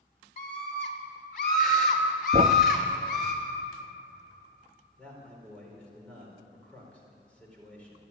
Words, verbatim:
That, my boy, is the nut and crux of the situation.